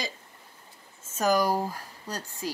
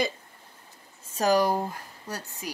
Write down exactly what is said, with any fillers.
So let's see.